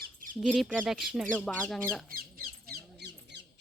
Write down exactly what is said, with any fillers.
గిరి ప్రదక్షిణలో భాగంగా